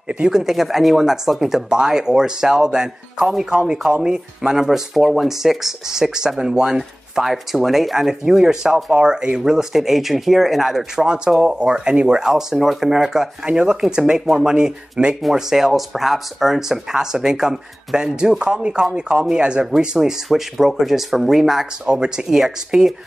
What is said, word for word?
If you can think of anyone that's looking to buy or sell, then call me, call me, call me. My number is four one six, six seven one, five two one eight. And if you yourself are a real estate agent here in either Toronto or anywhere else in North America, and you're looking to make more money, make more sales, perhaps earn some passive income, then do call me, call me, call me, as I've recently switched brokerages from Remax over to E X P.